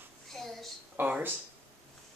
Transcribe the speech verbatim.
His. Ours.